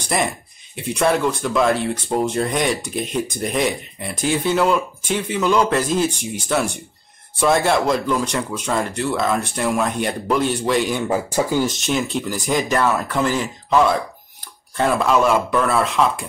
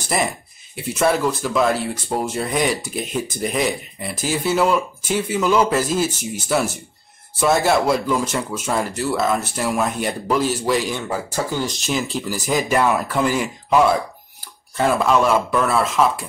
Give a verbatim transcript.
stand. If you try to go to the body, you expose your head to get hit to the head. And Teofimo, Teofimo Lopez, he hits you, he stuns you. So I got what Lomachenko was trying to do. I understand why he had to bully his way in by tucking his chin, keeping his head down, and coming in hard. Kind of a la Bernard Hopkins.